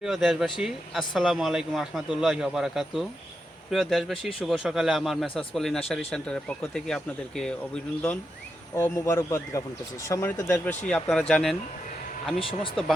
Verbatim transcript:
প্রিয় দেশবাসী, আসসালামু আলাইকুম রহমতুল্লাহি ওয়া বারাকাতুহু। প্রিয় দেশবাসী, শুভ সকালে আমার মেসাজ পলি নার্সারি সেন্টারের পক্ষ থেকে আপনাদেরকে অভিনন্দন ও মোবারকবাদ জ্ঞাপন করছি। সম্মানিত দেশবাসী, আপনারা জানেন আমি সমস্ত